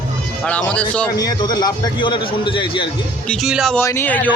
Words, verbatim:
আর আমাদের সব নিয়ে তোদের লাভটা কি হলো একটু শুনতে চাইছি আর কি। কিছুই লাভ হয়নি, এই যে